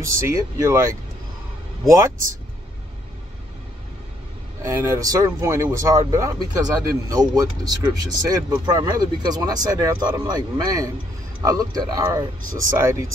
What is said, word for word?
You see it, you're like, what? And at a certain point, it was hard, but not because I didn't know what the scripture said, but primarily because when I sat there, I thought, I'm like, man, I looked at our society